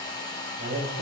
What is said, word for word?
Well,